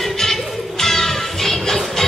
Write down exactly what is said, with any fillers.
(no speech)